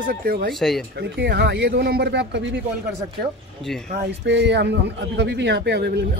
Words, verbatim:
सकते हो भाई। सही है। देखिए हाँ, ये दो नंबर पे आप कभी भी कॉल कर सकते हो जी। हाँ, इस पे हम, हम अभी कभी भी यहाँ पे अवेलेबल